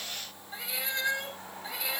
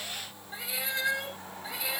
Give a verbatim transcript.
(no speech)